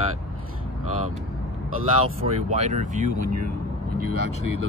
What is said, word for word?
that um, allow for a wider view when you when you actually look